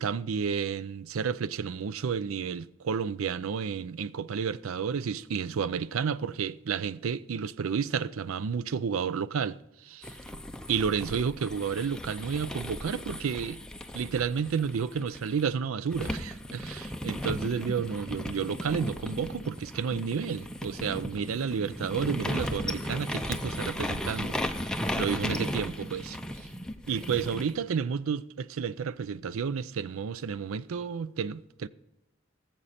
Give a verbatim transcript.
También se reflexionó mucho el nivel colombiano en, en Copa Libertadores y, y en Sudamericana, porque la gente y los periodistas reclamaban mucho jugador local. Y Lorenzo dijo que jugadores local no iba a convocar porque literalmente nos dijo que nuestra liga es una basura. Entonces él dijo, no, yo, yo locales no convoco porque es que no hay nivel. O sea, mira la Libertadores, mira la Sudamericana, qué equipo está representando. Lo dijo en ese tiempo, pues. Y pues ahorita tenemos dos excelentes representaciones. Tenemos en el momento, ten- ten-